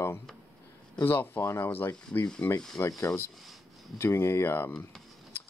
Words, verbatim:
So it was all fun. I was like leave make like I was doing a um,